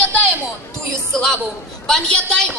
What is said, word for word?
Пам'ятаємо тую славу, пам'ятаємо